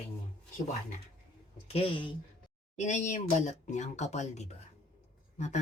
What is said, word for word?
Hiwa na. Okay. Tingnan niyo yung balat niya. Ang kapal, di ba? Mata